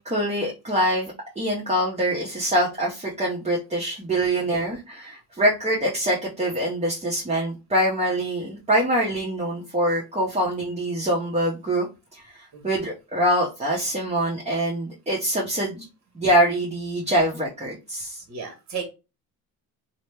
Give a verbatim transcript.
Cli- Clive Ian Calder is a South African British billionaire, record executive and businessman, primarily primarily known for co-founding the Zomba Group with Ralph uh, Simon and its subsidiary, the Jive Records. Yeah, take